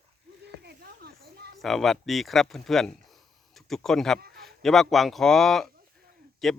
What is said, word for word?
สวัสดีครับเพื่อนๆทุกๆคนครับเดี๋ยวว่ากวางขอเก็บ